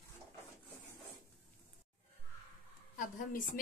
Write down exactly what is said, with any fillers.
अब हम इसमें